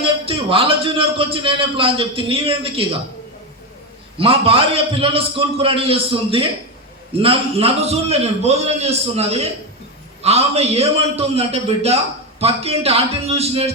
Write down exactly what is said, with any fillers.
చెప్తే వాళ్ళ జూనియర్కి వచ్చి నేనే ప్లాన్ చెప్తే నీవెందుకు? ఇక మా భార్య పిల్లలు స్కూల్కు రెడీ చేస్తుంది, నన్ను చూడలే, నేను భోజనం చేస్తున్నది. ఆమె ఏమంటుందంటే, బిడ్డ పక్కింటి ఆంటీని చూసి